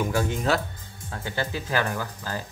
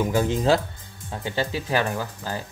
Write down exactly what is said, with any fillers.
dùng gần như hết. Và cái step tiếp theo này các bạn, đấy